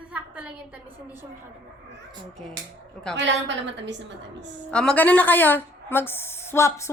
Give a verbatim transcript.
Sakto lang yung tamis, hindi siya masyado matamis. Okay. Ikaw. Kailangan pala matamis na matamis. Oh, mag-ano na kayo? Mag-swap.